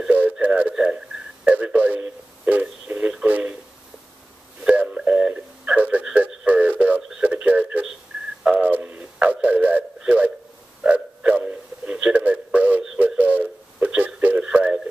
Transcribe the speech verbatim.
So ten out of ten. Everybody is uniquely them and perfect fits for their own specific characters. Um, outside of that, I feel like I've become legitimate bros with uh, with just David Frank.